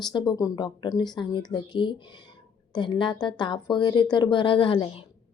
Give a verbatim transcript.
असं बघून डॉक्टरने सांगितलं की त्यांना आता ताप वगैरे तर बरा झाला आहे,